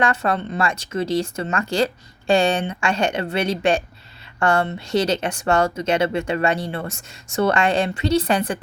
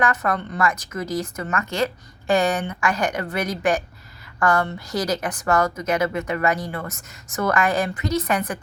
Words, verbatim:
from much goodies to market, and I had a really bad um headache as well together with the runny nose. So I am pretty sensitive